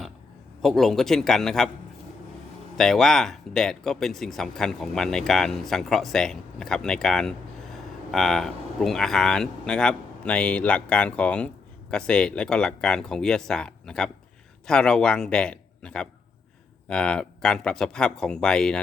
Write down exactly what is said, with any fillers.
พกลมก็เช่นกันนะครับแต่ว่าแดดก็เป็นสิ่งสำคัญของมันในการสังเคราะห์แสงนะครับในการปรุงอาหารนะครับในหลักการของเกษตรและก็หลักการของวิทยาศาสตร์นะครับถ้าเราวางแดดนะครับการปรับสภาพของใบนั้น